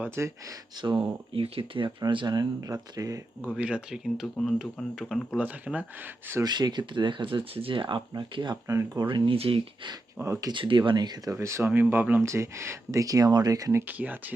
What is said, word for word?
বাজে। সো ইউকেতে আপনারা জানেন রাত্রে গভীর রাত্রে কিন্তু কোনো দোকান টোকান খোলা থাকে না। সো সেই ক্ষেত্রে দেখা যাচ্ছে যে আপনাকে আপনার ঘরে নিজেই কিছু দিয়ে বানিয়ে খেতে হবে। সো আমি ভাবলাম যে দেখি আমার এখানে কি আছে।